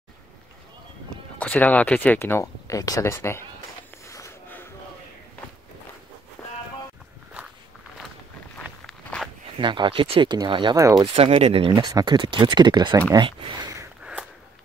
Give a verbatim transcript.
こちらが明智駅の、えー、汽車ですね。なんか明智駅にはやばいおじさんがいるんでね、皆さん来ると気をつけてくださいね。